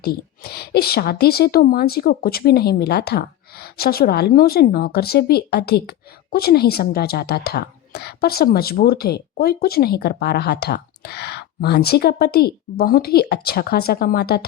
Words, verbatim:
थी। इस शादी से तो मानसी को कुछ भी नहीं मिला था। ससुराल में उसे नौकर से भी अधिक कुछ नहीं समझा जाता था, पर सब मजबूर थे, कोई कुछ नहीं कर पा रहा था। मानसी का पति बहुत ही अच्छा खासा कमाता